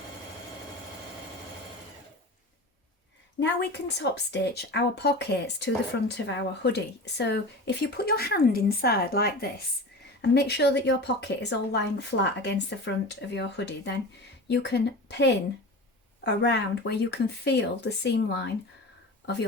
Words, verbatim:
Now we can top stitch our pockets to the front of our hoodie. So if you put your hand inside like this and make sure that your pocket is all lying flat against the front of your hoodie, then you can pin around where you can feel the seam line of your